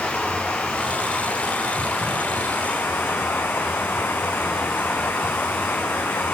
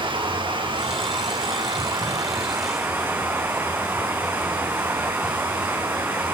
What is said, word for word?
(no speech)